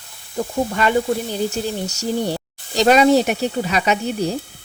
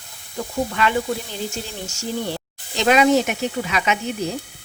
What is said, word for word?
তো খুব ভালো করে নেড়ে চেড়ে মিশিয়ে নিয়ে এবার আমি এটাকে একটু ঢাকা দিয়ে দিয়ে